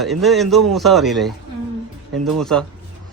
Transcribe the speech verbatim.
ഇന്ന് എന്തോ മൂസ പറയില്ലേ? എന്ത് മൂസ?